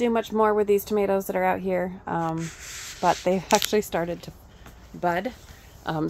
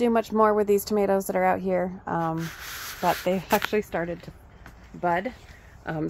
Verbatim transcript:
do much more with these tomatoes that are out here, um, but they actually started to bud. Um,